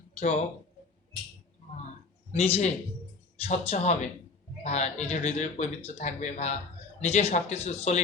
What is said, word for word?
কেউ নিজে স্বচ্ছ হবে বা নিজের হৃদয়ে পবিত্র থাকবে বা নিজে সব কিছু চলে